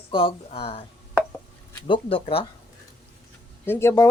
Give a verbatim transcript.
kog ah, duk-duk ra. Thank you,